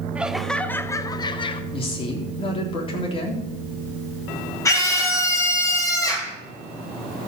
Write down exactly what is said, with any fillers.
You see? Nodded Bertram again.